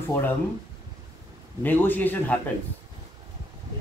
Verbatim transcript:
forum, negotiation happens.